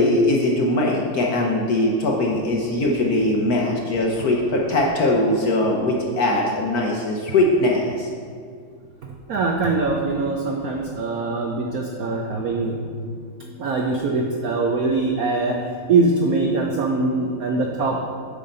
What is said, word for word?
easy to make, and the topping is usually mashed sweet potatoes, uh, which adds a nice sweetness. Uh, kind of, you know, sometimes uh, we just uh, having uh, usually it's uh, really uh, easy to make and some and the top